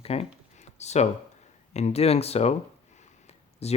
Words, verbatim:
Okay, so in doing so,